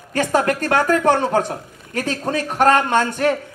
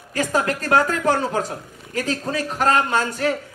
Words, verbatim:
यस्ता व्यक्ति मात्रै पर्नुपर्छ। यदि कुनै खराब मान्छे